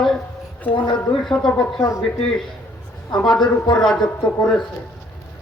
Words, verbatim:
পৌনে দুই শত বছর ব্রিটিশ আমাদের উপর রাজত্ব করেছে।